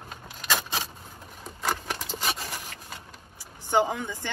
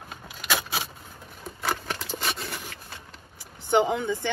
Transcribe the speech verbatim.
So on the